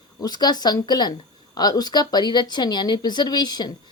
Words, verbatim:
उसका संकलन और उसका परिरक्षण यानी प्रिजर्वेशन